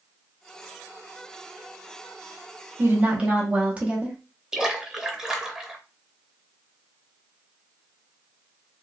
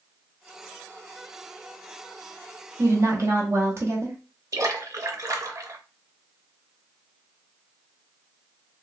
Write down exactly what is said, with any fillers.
You did not get on well together?